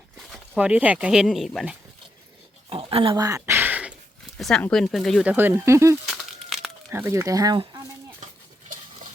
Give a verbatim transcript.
พอที่แท็กก็เห็นอีกบ่เนี่ยออกอารวาสสั่งเพิ่นเพิ่นก็อยู่แต่เพิ่นเฮาก็อยู่แต่เฮา